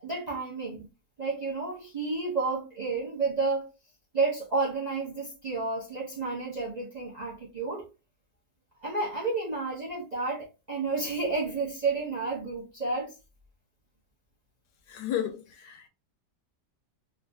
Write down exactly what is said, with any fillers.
the timing. Like, you know, he walked in with the let's organize this chaos, let's manage everything attitude. I mean, I mean, imagine if that energy existed in our group chats.